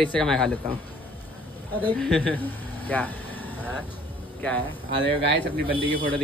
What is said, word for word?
इससे का मैं खा लेता हूँ। क्या क्या है? आ देखो गाइस अपनी बंदी की फोटो